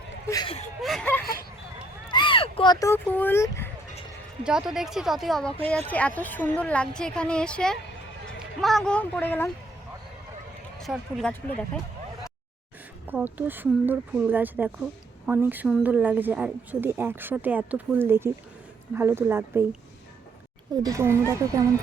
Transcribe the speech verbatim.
কত ফুল, যত দেখছি ততই অবাক হয়ে যাচ্ছে, এত সুন্দর লাগছে এখানে এসে। মা গো পড়ে গেলাম। সব ফুল গাছগুলো দেখায়, কত সুন্দর ফুল গাছ দেখো, অনেক সুন্দর লাগছে। আর যদি একসাথে এত ফুল দেখি ভালো তো লাগবেই। এদিকে অনু দেখো কেমন